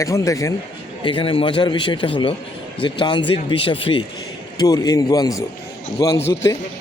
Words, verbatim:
এখন দেখেন এখানে মজার বিষয়টা হলো যে transit visa free tour in Guangzhou. গুয়াংজুতে